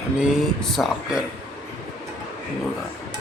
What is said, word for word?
आणि साखर बघा.